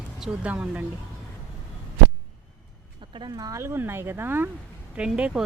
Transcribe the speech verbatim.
చూద్దాం ఉండండి. అక్కడ నాలుగు ఉన్నాయి కదా, రెండే కో